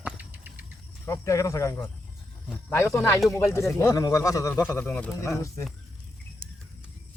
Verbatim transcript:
সব টাকা আছে গান কর ভাইও তো না আইলো মোবাইল দিয়ে মোবাইল পাঁচ হাজার দশ হাজার টাকা লাগবে না